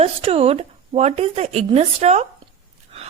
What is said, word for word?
Understood what is the igneous rock?